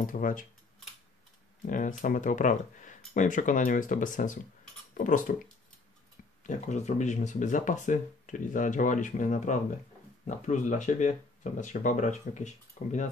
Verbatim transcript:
montować same te oprawy. W moim przekonaniu jest to bez sensu. Po prostu, jako że zrobiliśmy sobie zapasy, czyli zadziałaliśmy naprawdę na plus dla siebie, zamiast się babrać w jakieś kombinacje,